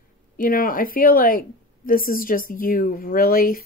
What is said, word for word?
You know, I feel like this is just you really